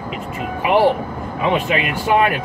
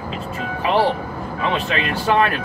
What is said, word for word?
It's too cold. I'm gonna stay inside and